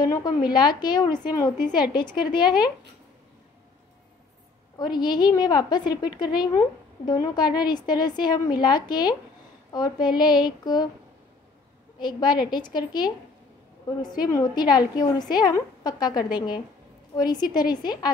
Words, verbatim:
दोनों को मिला के और उसे मोती से अटैच कर दिया है। और यही मैं वापस रिपीट कर रही हूँ। दोनों कॉर्नर इस तरह से हम मिला के और पहले एक एक बार अटैच करके और उसमें मोती डाल के और उसे हम पक्का कर देंगे और इसी तरह से